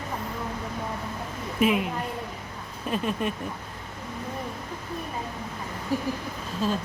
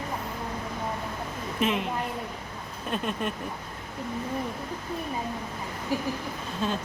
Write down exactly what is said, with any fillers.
ของโรงมอบางกะปิได้อะไรอย่างเงี้ยค่ะเป็นเนื้อทุกที่ในเมืองไทย